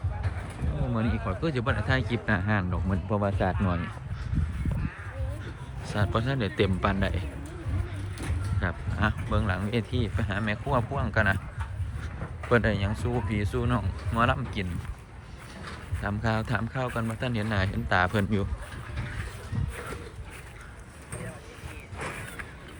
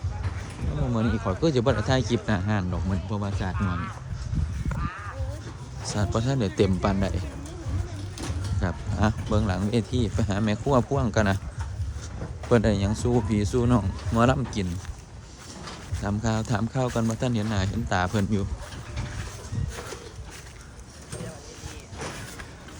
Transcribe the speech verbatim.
มันอีกขอก็จะบันท้ายคลิปอาหารดอกมันเพราะว่าศาสตร์หน่อยศาสตร์เพราะท่านเดี๋ยวเต็มปันได้ครับอ่ะเบื้องหลังเวทีไปหาแม่ครัวพ่วงกันนะเพื่อนได้ยังสู้ผีสู้น้องมาล่ำกินถามข้าวถามข้าวกันมาท่านเห็นหน้าเห็นตาเพื่อนอยู่